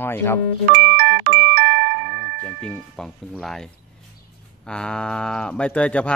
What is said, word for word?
ห้อยครับเจียงปิ้งป่องปิ้งลายอ่าใบเตยจะพา